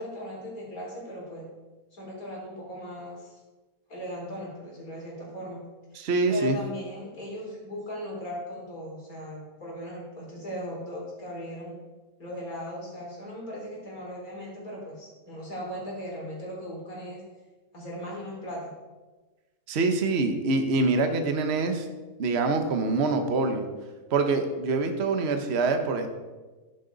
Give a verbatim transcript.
restaurantes de clase, pero pues son restaurantes un poco más elegantones, por decirlo de cierta forma. Sí, Pero sí. también ellos buscan lucrar con todo, o sea, por lo menos el puesto ese de hot dogs que abrieron, los helados, o sea, eso no me parece que esté mal, obviamente, pero pues uno se da cuenta que realmente lo que buscan es hacer más y más plata. Sí, sí, y, y mira que tienen es, digamos, como un monopolio, porque yo he visto universidades, por, e-